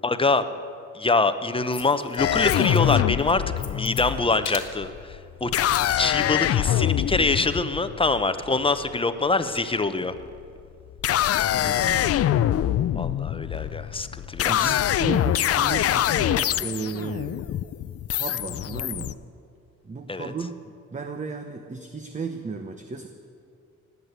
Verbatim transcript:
Aga ya inanılmaz. Lokur lokur yiyorlar. Benim artık midem bulanacaktı. O çiğ balık hissini bir kere yaşadın mı? Tamam artık. Ondan sonraki lokmalar zehir oluyor. Vallahi öyle aga. Sıkıntı biraz. Bu evet. Ben oraya yani içki içmeye gitmiyorum açıkçası.